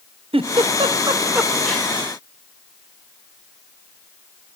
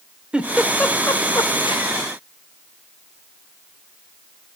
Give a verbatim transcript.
(no speech)